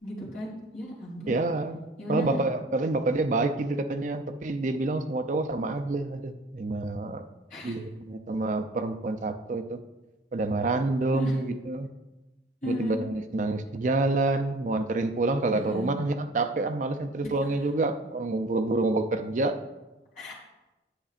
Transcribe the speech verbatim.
gitu kan, ya ampun. Ya, Ya malah bapak udahlah. katanya bapak dia baik gitu katanya, tapi dia bilang semua cowok sama aja, ada sama bilangnya sama perempuan satu itu pada mah random gitu, tiba-tiba nangis-nangis di jalan, mau anterin pulang kagak tahu Ya, rumahnya, capek ah males anterin pulangnya juga, orang mau buru-buru mau bekerja.